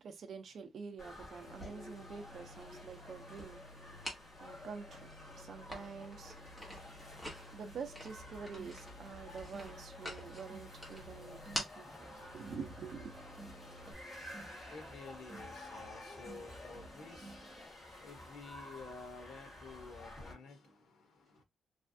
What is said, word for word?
residential area with an amazing baker sounds like a dream uh, come true. Sometimes the best discoveries are the ones who weren't even looking It really is. Uh, so, uh, we, if we uh, were to uh, plan it